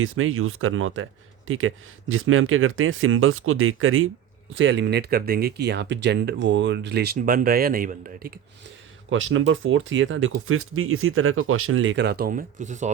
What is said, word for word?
इसमें यूज़ करना होता है, ठीक है, जिसमें हम क्या करते हैं सिंबल्स को देखकर ही उसे एलिमिनेट कर देंगे कि यहाँ पे जेंडर वो रिलेशन बन रहा है या नहीं बन रहा है, ठीक है। क्वेश्चन नंबर फोर्थ ये था। देखो फिफ्थ भी इसी तरह का क्वेश्चन लेकर आता हूँ मैं, उसे सॉल्व